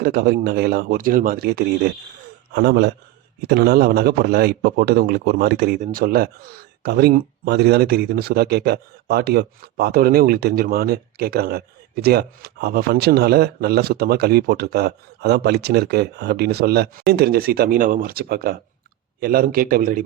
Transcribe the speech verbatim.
இருக்கிற கவரிங் நகையெல்லாம் ஒரிஜினல் மாதிரியே தெரியுது. அண்ணாமலை, இத்தனை நாள் அவன் நகை போடல, இப்போ போட்டது உங்களுக்கு ஒரு மாதிரி தெரியுதுன்னு சொல்ல, கவரிங் மாதிரி தானே தெரியுதுன்னு சுதா கேட்க, பாட்டியோ பார்த்த உடனே உங்களுக்கு தெரிஞ்சிருமான்னு கேட்குறாங்க. விஜயா, அவள் ஃபங்க்ஷனால் நல்லா சுத்தமாக கழுவி போட்டிருக்கா, அதான் பளிச்சுன்னு இருக்கு அப்படின்னு சொல்ல தெரிஞ்ச சீதா மீனாவை மறைச்சி பார்க்கா. எல்லாரும் கேக் டேபிள் ரெடி